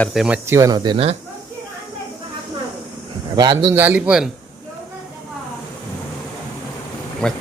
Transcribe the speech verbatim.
ते मच्छी बनवते ना, रांधून झाली पण